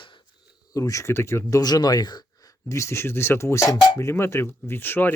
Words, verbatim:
Ручки такі от, довжина їх двісті шістдесят вісім міліметрів від шарів.